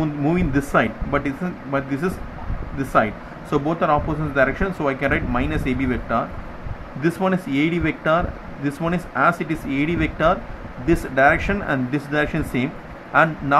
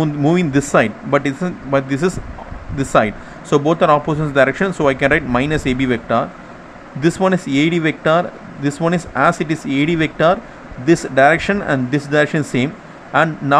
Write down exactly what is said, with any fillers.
moving this side, but this is, but this is this side. So both are opposite direction. So I can write minus A B vector. This one is A D vector. This one is, as it is A D vector, this direction and this direction same. And now